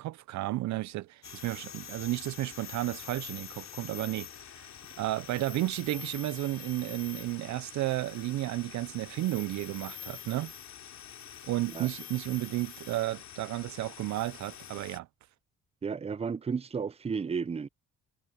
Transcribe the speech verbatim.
Kopf kam. Und dann habe ich gesagt, ist mir, also nicht, dass mir spontan das Falsche in den Kopf kommt, aber nee. Äh, bei Da Vinci denke ich immer so in, in, in erster Linie an die ganzen Erfindungen, die er gemacht hat, ne? Und ja. nicht, nicht unbedingt äh, daran, dass er auch gemalt hat, aber ja. Ja, er war ein Künstler auf vielen Ebenen.